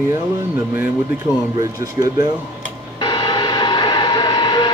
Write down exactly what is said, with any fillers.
Ellen, the man with the cornbread, just got down.